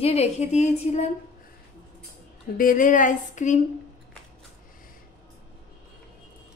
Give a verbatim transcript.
যে রেখে দিয়েছিলাম বেলের আইসক্রিম,